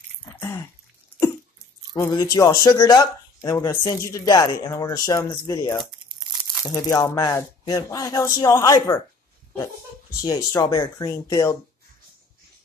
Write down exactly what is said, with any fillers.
We're going to get you all sugared up, and then we're going to send you to Daddy, and then we're going to show him this video. And he'll be all mad. He'll be like, why the hell is she all hyper? That she ate strawberry cream filled